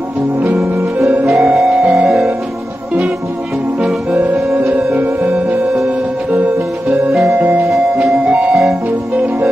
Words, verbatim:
(no speech)